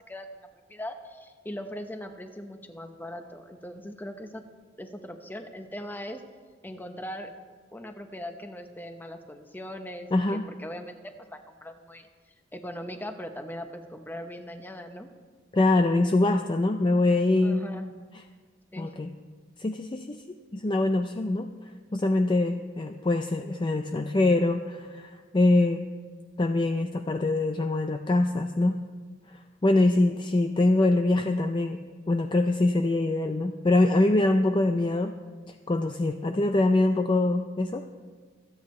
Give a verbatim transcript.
queda con la propiedad y lo ofrecen a precio mucho más barato. Entonces creo que esa es otra opción. El tema es encontrar una propiedad que no esté en malas condiciones, que, porque obviamente pues la compras muy económica, pero también la puedes comprar bien dañada, ¿no? Claro, en subasta, ¿no? Me voy ahí. Ajá. Sí. Ok. Sí, sí, sí, sí, sí. Es una buena opción, ¿no? Justamente eh, puede ser, ser en el extranjero. Eh, también esta parte del ramo de las casas, ¿no? Bueno, y si, si tengo el viaje también, bueno, creo que sí sería ideal, ¿no? Pero a mí, a mí me da un poco de miedo conducir. ¿A ti no te da miedo un poco eso?